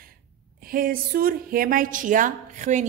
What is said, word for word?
Hesur hemai chia khweni